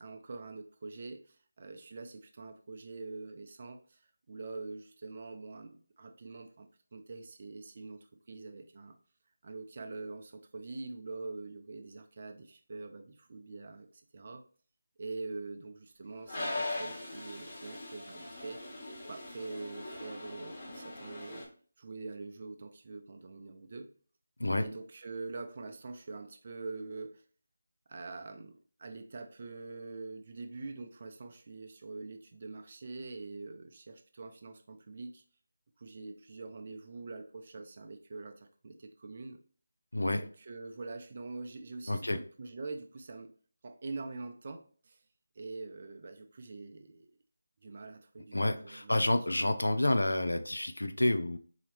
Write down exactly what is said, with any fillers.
encore un autre projet. Heu, celui-là, c'est plutôt un projet, heu, récent où là, heu, justement, bon, un rapidement pour un peu de contexte, c'est c'est une entreprise avec un un local, heu, en centre-ville où là, heu, il y aurait des arcades, des flippers, baby-foot, billard et cetera et heu, donc justement, c'est une personne qui, heu, qui entre et je rentrais pour après, heu, faire, heu, pour certains, jouer à le jeu autant qu'il veut pendant une heure ou deux et Ouais. donc heu, là, pour l'instant, je suis un petit peu, heu, à, mmh, à l'étape, heu, du début. Donc pour l'instant, je suis sur, heu, l'étude de marché et heu, je cherche plutôt un financement public. Du coup, j'ai plusieurs rendez-vous. Là, le prochain, c'est avec, heu, l'intercommunauté de communes. Ouais. Donc heu, voilà, je suis dans j'ai j'ai aussi ce OK. projet-là et du coup, ça me prend énormément de temps et heu, bah, du coup, j'ai du mal à trouver du temps Ouais. pour, heu, Ah, m'occuper de j'en ce j'entends bien la la difficulté ou